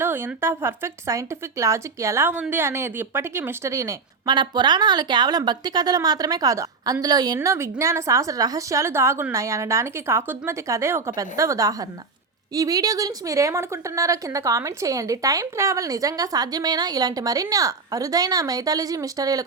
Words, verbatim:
Heart ఇంత perfect scientific logic ఎలా ఉంది అనేది ఇప్పటికీ మిస్టరీనే. మన పురాణాలు కేవలం భక్తి కథలు మాత్రమే కాదు, అందులో ఎన్నో విజ్ఞాన శాస్త్ర రహస్యాలు దాగున్నాయి అనడానికి కాకుద్మతి కథే ఒక పెద్ద ఉదాహరణ. ఈ వీడియో గురించి మీరేమనుకుంటున్నారో కింద కామెంట్ చేయండి. టైం ట్రావెల్ నిజంగా సాధ్యమేనా? ఇలాంటి మరిన్ని అరుదైన మైథాలజీ మిస్టరీల